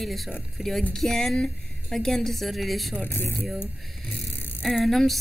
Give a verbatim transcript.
really short video again again this is a really short video, and I'm